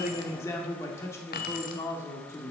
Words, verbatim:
An example by touching your opposed nozzle to the